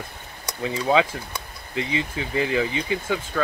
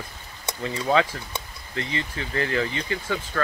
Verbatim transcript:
when you watch the, the YouTube video, you can subscribe.